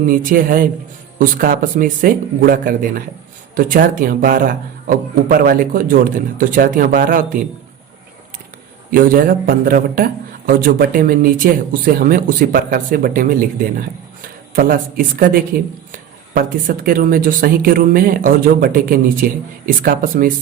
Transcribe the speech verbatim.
नीचे है उसका आपस में इससे गुणा कर देना है। तो चार तियां बारह और ऊपर वाले को जोड़ देना। तो चार तियां बारह और तीन ये हो जाएगा पंद्रह बटा, और जो बटे में नीचे है उसे हमें उसी प्रकार से बटे में लिख देना है। प्लस इसका देखिए प्रतिशत के रूप में जो सही के रूप में है और जो बटे के नीचे है इसका आपस में